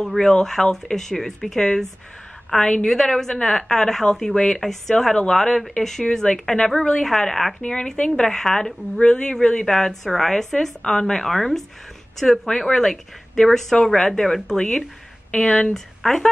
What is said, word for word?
real health issues, because I knew that I was in a, at a healthy weight. I still had a lot of issues. Like, I never really had acne or anything, but I had really, really bad psoriasis on my arms to the point where like they were so red they would bleed. And I thought